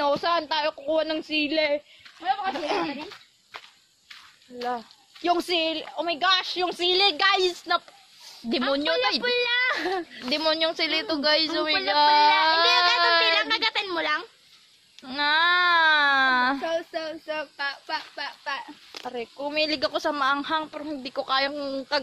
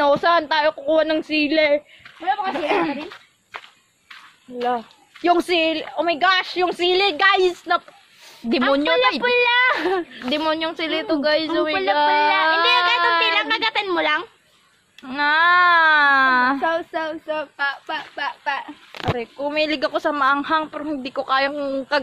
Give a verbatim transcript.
O, saan tayo kukuha ng sili? Wala ba kasi sili rin? Wala. Yung sili. Oh my gosh, yung sili, guys. Na... Demonyo tayo. Ang pula-pula. Demonyong sili to, guys. Ang oh my pula-pula. God. Hindi, agatong tilang. Kagatan mo lang. Ah. So, so, so. Pa, pa, pa, pa. Aray, kumilig ako sa maanghang pero hindi ko kayang